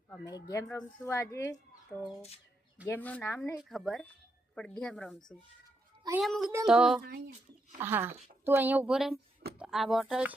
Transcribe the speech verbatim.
અમે ગેમ રમશું આજે, તો ગેમનું નામ નહીં ખબર પણ ગેમ રમશું. તો હા તું અહીંયા ઊભો રહે. તો આ બોટલ